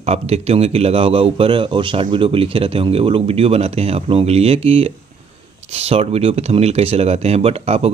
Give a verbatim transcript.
आप देखते होंगे कि लगा होगा ऊपर, और शॉर्ट वीडियो पे लिखे रहते होंगे। वो लोग वीडियो बनाते हैं आप लोगों के लिए कि शॉर्ट वीडियो पे थंबनेल कैसे लगाते हैं। बट आप